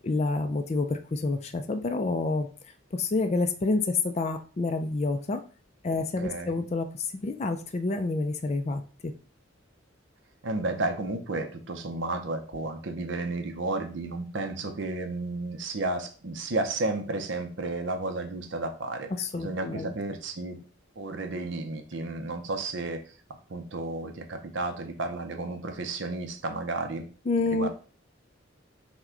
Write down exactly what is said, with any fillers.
il motivo per cui sono scesa, però posso dire che l'esperienza è stata meravigliosa e se avessi Okay. avuto la possibilità altri due anni me li sarei fatti. Eh beh, dai, comunque tutto sommato, ecco, anche vivere nei ricordi non penso che, mhmm, sia s sia sempre, sempre la cosa giusta da fare. Bisogna anche Assolutamente. sapersi porre dei limiti. Mhmm, non so se appunto ti è capitato di parlare con un professionista magari Mhmm riguardo